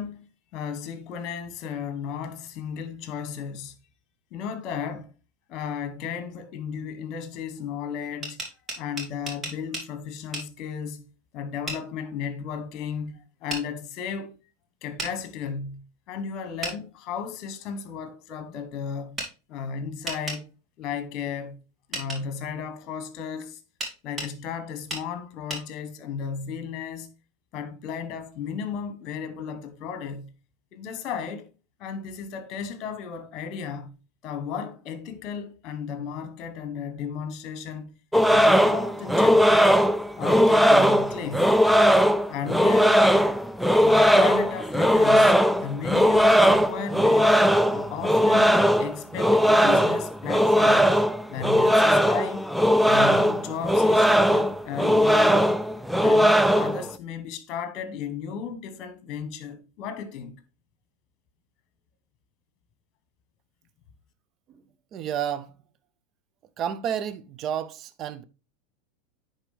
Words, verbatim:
uh, sequence, uh, not single choices. You know that uh, gain for indu- industries knowledge and uh, build professional skills, the development networking, and that save capacity. And you will learn how systems work from that uh, uh, inside, like uh, uh, the side of hostels, like start a small projects and uh, feelness, but blind of minimum variable of the product. It's the side, and this is the test of your idea, the work ethical and the market and the demonstration about the journey and the cliff and uh, the minimum requirement often expect business plan like justifying jobs and others may be started a new different venture. What do you think? Yeah, comparing jobs and